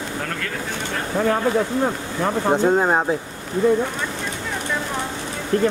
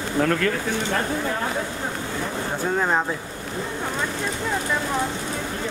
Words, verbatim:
ननू की यहाँ पे जैस्मिन मैम यहाँ पे जैस्मिन मैम यहाँ पे ठीक है।